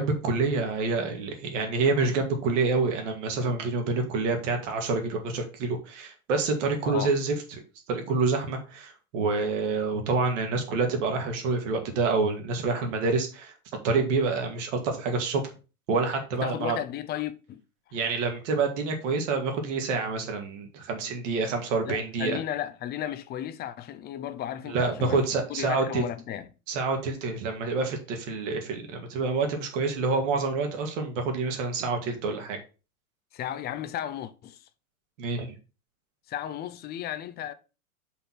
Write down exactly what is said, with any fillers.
جنب الكلية، هي ال- يعني هي مش جنب الكلية أوي، أنا المسافة ما بيني وبين الكلية بتاعت عشرة كيلو حداشر كيلو، بس الطريق كله زي اه. الزفت، الطريق كله زحمة. و- وطبعا الناس كلها تبقى رايحة الشغل في الوقت ده، أو الناس رايحة المدارس، فالطريق بيبقى مش ألطف حاجة الصبح. وأنا حتى بقى بتاخد وقت لما، قد ايه طيب؟ يعني لما تبقى الدنيا كويسة باخد لي ساعة مثلا، خمسين دقيقة، لا خمسة وأربعين دقيقة. خلينا لا خلينا مش كويسه، عشان ايه برضو عارف انت لا عشان ما باخد نجيش سا- نقول ساعة يرخم ولا وتلت. بتاع. ساعة وتلت لما تبقى في الت- في ال... في ال... لما تبقى وقت مش كويس، اللي هو معظم الوقت أصلا باخد لي مثلا ساعة وتلت ولا حاجة. ساعه يا عم، ساعه ونص. ماشي. ساعه ونص دي يعني انت